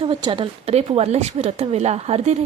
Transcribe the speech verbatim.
channel రేపు వరలక్ష్మి వ్రతం వేళ హరిదిన